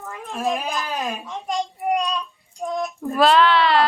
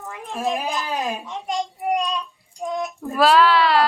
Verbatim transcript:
Wow.